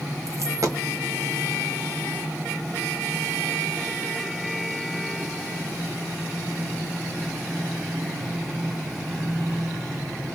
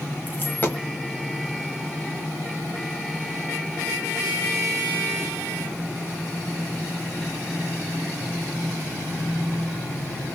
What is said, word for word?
(no speech)